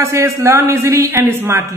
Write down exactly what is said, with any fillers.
says learn easily and smartly.